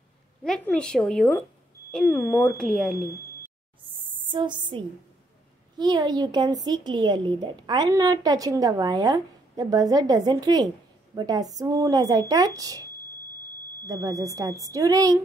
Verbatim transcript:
Let me show you in more clearly. So see, here you can see clearly that I am not touching the wire, the buzzer doesn't ring. But as soon as I touch, the buzzer starts to ring.